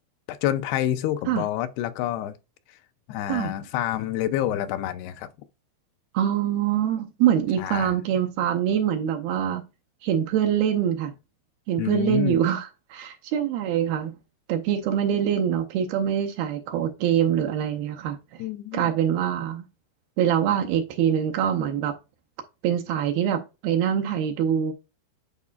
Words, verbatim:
ผจญภัยสู้กับบอค่ะสแล้วก็อ่าค่ะฟาร์มเลเวลอะไรประมาณเนี้ยครับอ๋อเหมือนอีใช่ฟาร์มเกมฟาร์มนี่เหมือนแบบว่าเห็นเพื่อนเล่นค่ะเห็นอืเพื่อนเล่นอยู่ ม ใช่ค่ะแต่พี่ก็ไม่ได้เล่นเนาะพี่ก็ไม่ได้ใช้โคดเกมหรืออะไรเนี่ยค่ะอืกลายเป็นมว่าเวลาว่างอีกทีนึงก็เหมือนแบบเป็นสายที่แบบไปนั่งไถดู